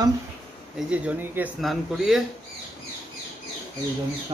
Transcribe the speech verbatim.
এই যে জনিকে স্নান করিয়ে এই যে জনি